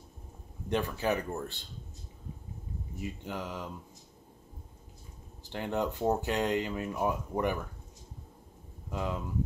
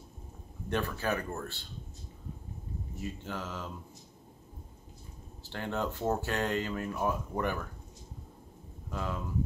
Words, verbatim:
different categories. You um, stand up, four K, I mean, whatever. Um,